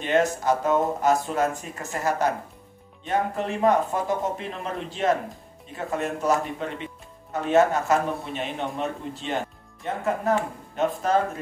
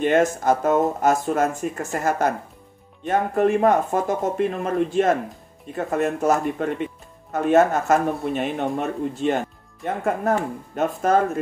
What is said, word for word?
J S atau asuransi kesehatan. Yang kelima, fotokopi nomor ujian. Jika kalian telah diverifikasi, kalian akan mempunyai nomor ujian. Yang keenam, daftar